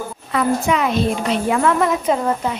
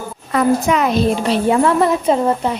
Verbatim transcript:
आमचा आहेर भैया मामाला चढवत आहे.